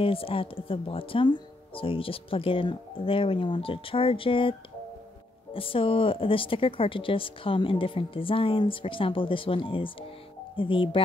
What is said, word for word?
is at the bottom, so you just plug it in there when you want to charge it. So the sticker cartridges come in different designs. For example, this one is the brown